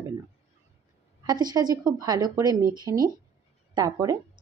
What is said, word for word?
হবে না। হাতের সাহায্যে খুব ভালো করে মেখে নিয়ে তারপরে